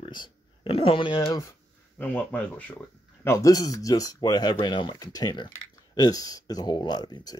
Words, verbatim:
You know how many I have? Then what? Might as well show it. Now, this is just what I have right now in my container. This is a whole lot of beam saber.